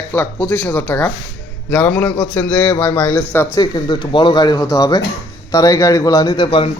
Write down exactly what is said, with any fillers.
এক লাখ পঁচিশ হাজার টাকা। যারা মনে করছেন যে ভাই মাইলেজ চাচ্ছে কিন্তু একটু বড় গাড়ি হতে হবে, তারা এই গাড়িগুলো নিতে পারেন।